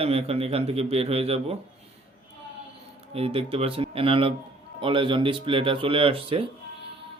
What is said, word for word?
আমি এখন এখান থেকে বের হয়ে যাব। এই দেখতে পাচ্ছেন অ্যানালগ অলওয়েজ অন ডিসপ্লেটা চলে আসছে।